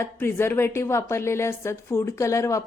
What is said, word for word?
preservative वापरलेले असतात, food colour वापर